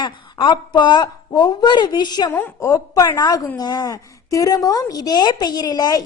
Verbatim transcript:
அப்போ ஒவ்வொரு விஷயமும் ஓப்பன் ஆகுங்க. திரும்பவும் இதே பெயரில்